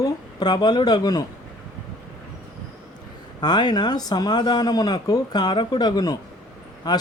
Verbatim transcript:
ప్రబలుడగును, ఆయన సమాధానమునకు కారకుడగును.